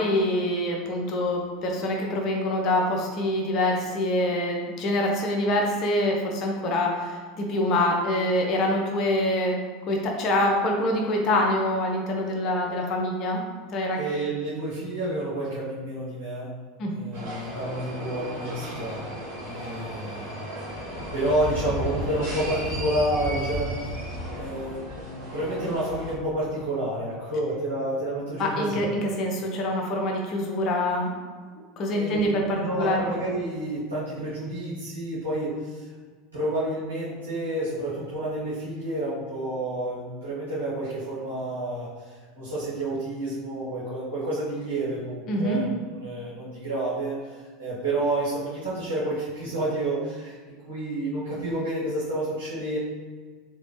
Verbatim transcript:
Poi appunto persone che provengono da posti diversi e generazioni diverse forse ancora di più, ma, ehm, erano tue coeta c'era qualcuno di coetaneo all'interno della della famiglia? Tra i ragaz Ehm, le due figlie avevano qualche anno in meno di me, Mh. ehm, andavano in pu all'università, ehm, però diciamo comunque erano un po' particolari, cioè, ehm, probabilmente era una famiglia un po' particolare, ecco, te la te la metto giù Ma in che così. in che senso? C'era una forma di chiusura? Cosa intendi Ehm, per no, particolare? magari tanti pregiudizi, poi probabilmente, soprattutto una delle figlie era un po' probabilmente aveva qualche forma, non so se di autismo, qualco qualcosa di lieve comunque eh, non Mh-mh. non non di grave, ehm, però insomma ogni tanto c'era qualche episodio in cui non capivo bene cosa stava succede